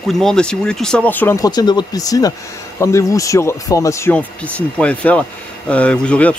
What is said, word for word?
Beaucoup de monde, et si vous voulez tout savoir sur l'entretien de votre piscine, rendez-vous sur formation piscine point F R. Euh, vous aurez